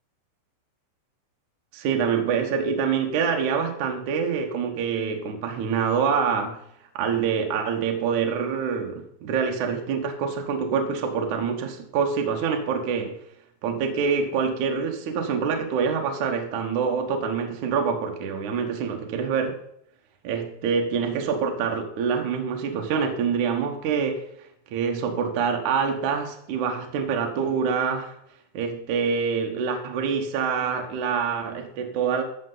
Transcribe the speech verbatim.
Sí, también puede ser. Y también quedaría bastante eh, como que compaginado a, al de, al de poder realizar distintas cosas con tu cuerpo y soportar muchas cos- situaciones, porque ponte que cualquier situación por la que tú vayas a pasar estando totalmente sin ropa, porque obviamente si no te quieres ver, este, tienes que soportar las mismas situaciones. Tendríamos que, que soportar altas y bajas temperaturas, este, las brisas, la, este, toda